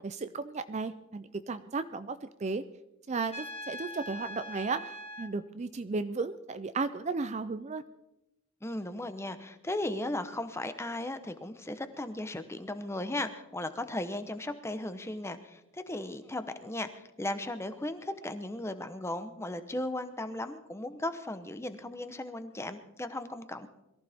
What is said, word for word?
cái sự công nhận này và những cái cảm giác đóng góp thực tế chà giúp sẽ giúp cho cái hoạt động này á, là được duy trì bền vững, tại vì ai cũng rất là hào hứng luôn. Ừm, đúng rồi nha. Thế thì á là không phải ai á thì cũng sẽ thích tham gia sự kiện đông người ha, hoặc là có thời gian chăm sóc cây thường xuyên nè. Thế thì theo bạn nha, làm sao để khuyến khích cả những người bận rộn hoặc là chưa quan tâm lắm cũng muốn góp phần giữ gìn không gian xanh quanh trạm giao thông công cộng?